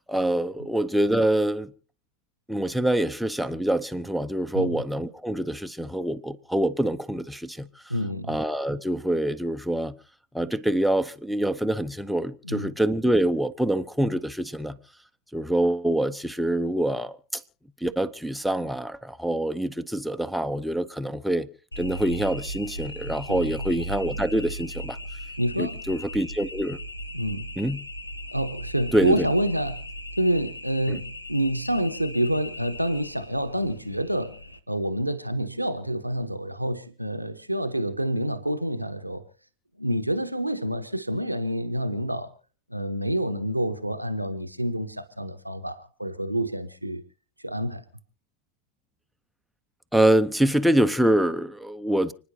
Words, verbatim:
呃，我觉得我现在也是想得比较清楚啊，就是说我能控制的事情和我我和我不能控制的事情。嗯。啊，就会就是说，啊，这这个要分要分得很清楚。就是针对我不能控制的事情呢，就是说我其实如果比较沮丧啊，然后一直自责的话，我觉得可能会真的会影响我的心情，然后也会影响我带队的心情吧。就你说就是说毕竟就是嗯。嗯？哦，是。对对对。我想问一下，就是，呃，嗯。你上一次比如说，呃，当你想要当你觉得，呃，我们的产品需要往这个方向走，然后需呃，需要这个跟领导沟通一下的时候，你觉得是为什么是什么原因让领导，呃，没有能够说按照你心中想象的方法，或者说路线去去安排呢？呃，其实这就是我